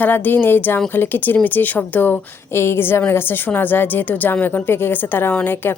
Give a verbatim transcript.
সারাদিন এই জাম খালি কিচিরমিচির শব্দ এই জামের গাছে শোনা যায়। যেহেতু জাম এখন পেকে গেছে, তারা অনেক